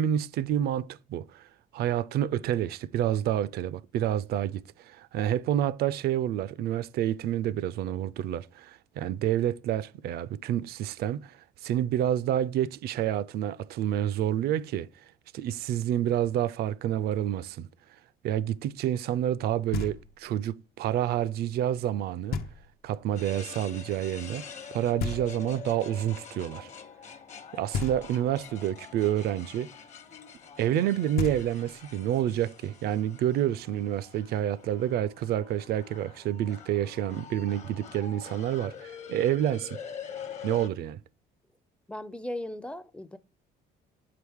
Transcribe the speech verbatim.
istediği mantık bu. Hayatını ötele işte. Biraz daha ötele bak. Biraz daha git. Yani hep onu hatta şeye vururlar. Üniversite eğitimini de biraz ona vurdurlar. Yani devletler veya bütün sistem seni biraz daha geç iş hayatına atılmaya zorluyor ki işte işsizliğin biraz daha farkına varılmasın. Veya gittikçe insanları daha böyle çocuk para harcayacağı zamanı katma değer sağlayacağı yerine para harcayacağı zamanı daha uzun tutuyorlar. Aslında üniversitedeki bir öğrenci evlenebilir. Niye evlenmesin ki? Ne olacak ki? Yani görüyoruz şimdi üniversitedeki hayatlarda gayet kız arkadaşlar, erkek arkadaşlar birlikte yaşayan, birbirine gidip gelen insanlar var. E, evlensin. Ne olur yani? Ben bir yayında